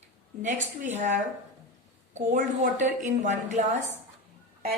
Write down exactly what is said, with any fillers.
Next we have cold water in one glass